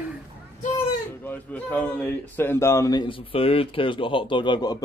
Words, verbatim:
So guys, we're currently sitting down and eating some food. Kira's got a hot dog, I've got a